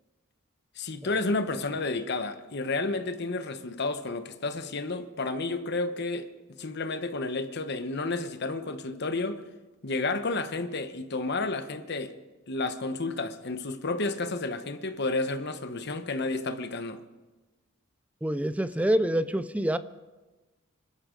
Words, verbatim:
Si tú eres una persona dedicada y realmente tienes resultados con lo que estás haciendo, para mí yo creo que simplemente con el hecho de no necesitar un consultorio, llegar con la gente y tomar a la gente las consultas en sus propias casas de la gente podría ser una solución que nadie está aplicando. Pudiese ser, de hecho sí,